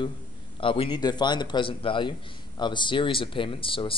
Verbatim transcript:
Uh, we need to find the present value of a series of payments, so a